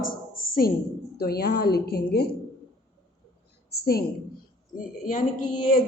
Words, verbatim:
सिंग, तो यहाँ लिखेंगे सिंग, यानी कि ये